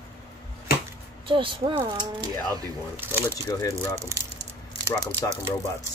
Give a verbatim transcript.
Just one. Yeah, I'll do one. I'll let you go ahead and rock them. Rock them, sock them, robots.